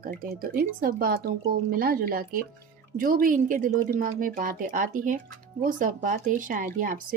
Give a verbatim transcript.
करते हैं। तो इन सब बातों को मिला जुला के जो भी इनके दिलो दिमाग में बातें आती हैं वो सब बातें शायद ही आपसे